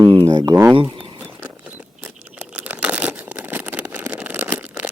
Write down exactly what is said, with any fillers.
innego.